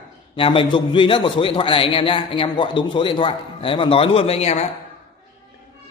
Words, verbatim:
Nhà mình dùng duy nhất một số điện thoại này anh em nhá. Anh em gọi đúng số điện thoại đấy, mà nói luôn với anh em á,